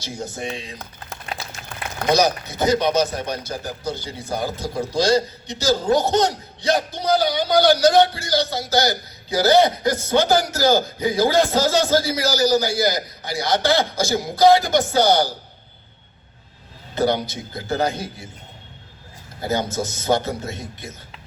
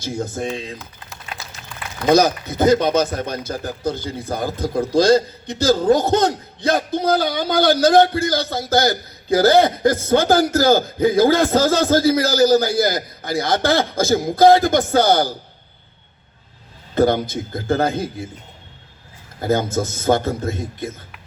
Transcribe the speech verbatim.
ची असेल. मला तिथे बाबासाहेबांच्या त्या तर्जनीचा अर्थ कळतोय की ते रोखून या तुम्हाला आम्हाला नव्या पिढीला सांगतायत की अरे हे स्वातंत्र्य हे एवढ्या सहजासहजी मिळालेलं नाहीये आणि आता असे मुकाट बसाल तर आमची घटनाही गेली आणि आमचं स्वातंत्र्यही गेलं.